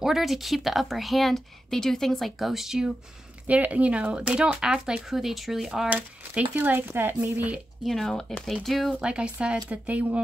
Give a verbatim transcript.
order to keep the upper hand, they do things like ghost you. They, you know, they don't act like who they truly are. They feel like that maybe, you know, if they do, like I said, that they won't